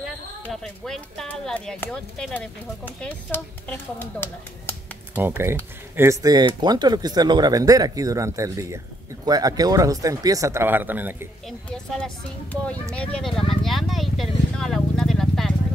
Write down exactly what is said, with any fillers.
La revuelta, la de ayote, la de frijol con queso, tres por un dólar. Ok. Este, ¿cuánto es lo que usted logra vender aquí durante el día? ¿A qué horas usted empieza a trabajar también aquí? Empiezo a las cinco y media de la mañana y termino a la una de la tarde.